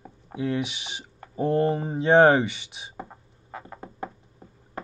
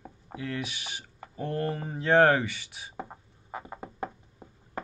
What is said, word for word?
is onjuist.